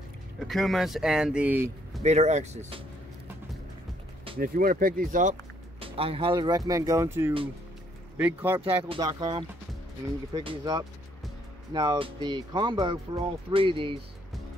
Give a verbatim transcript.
Akumas and the Vader X's. And if you want to pick these up, I highly recommend going to big carp tackle dot com and you can pick these up. Now the combo for all three of these